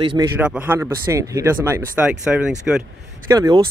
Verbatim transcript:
He's measured up one hundred percent. He doesn't make mistakes, so everything's good. It's going to be awesome.